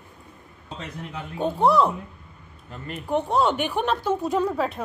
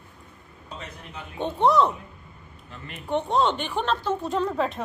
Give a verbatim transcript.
पैसे निकाल cocoa mummy cocoa देखो ना, अब तुम पूजा में बैठे हो।